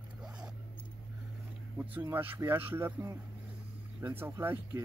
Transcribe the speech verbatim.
Wozu immer schwer schleppen, wenn es auch leicht geht?